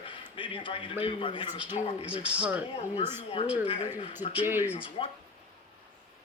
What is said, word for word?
Maybe invite you to do by the end of this talk is explore where you are today, for two reasons. One,